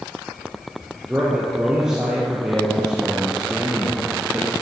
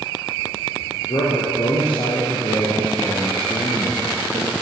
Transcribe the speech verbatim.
During the closing cycle of the Gale, there are three